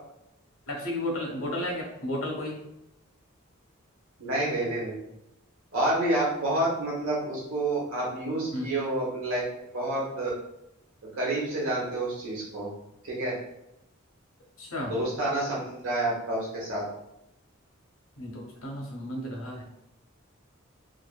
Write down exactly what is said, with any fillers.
Pepsi की बोतल बोतल है क्या? बोतल कोई नहीं नहीं नहीं और भी आप बहुत मतलब उसको आप यूज किए हो अपने लाइफ बहुत करीब से जानते हो उस चीज को। ठीक है। अच्छा। दोस्ताना संबंध रहा है आपका उसके साथ। दोस्ताना संबंध रहा है।